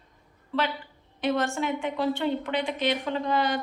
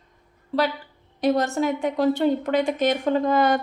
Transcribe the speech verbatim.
but ఈ person అయితే కొంచెం ఇప్పుడైతే కేర్‌ఫుల్‌గా